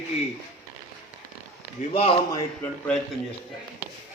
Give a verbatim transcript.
వివాహం అయ్యేటువంటి ప్రయత్నం చేస్తారు.